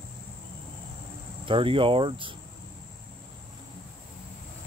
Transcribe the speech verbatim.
thirty yards.